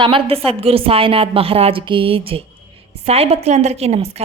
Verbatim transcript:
సమర్థ సద్గురు సాయినాథ్ మహారాజ్కి జై. సాయి భక్తులందరికీ నమస్కారం.